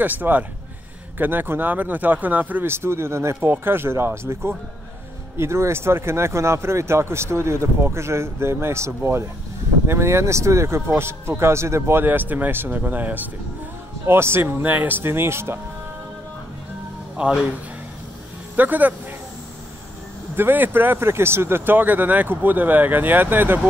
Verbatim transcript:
stvar, kad neko namjerno tako napravi studiju da ne pokaže razliku, i druga je stvar kad neko napravi tako studiju da pokaže da je meso bolje. Nema ni jedne studije koje pokazuje da je bolje jesti meso nego ne jesti. Osim ne jesti ništa. Ali, tako da, dve prepreke su do toga da neko bude vegan. Jedna je da bude